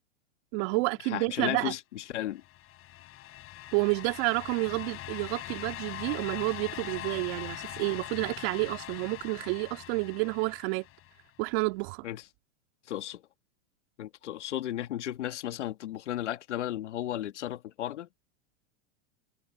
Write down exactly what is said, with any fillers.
ما هو اكيد ح- مش دافع هنلاقي بقى. فلوس، مش لاقي. هو مش دافع رقم يغطي يغطي البادجت دي، امال هو بيطلب ازاي يعني؟ على اساس ايه؟ المفروض الاكل عليه اصلا، هو ممكن نخليه اصلا يجيب لنا هو الخامات واحنا نطبخها. انت تقصد انت تقصدي ان احنا نشوف ناس مثلا تطبخ لنا الاكل ده بدل ما هو اللي يتصرف في الحوار ده؟